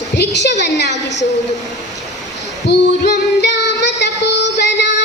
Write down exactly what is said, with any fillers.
ಭಿಕ್ಷವನ್ನಾಗಿಸುವುದು. ಪೂರ್ವಂ ರಾಮ ತಪೋವನ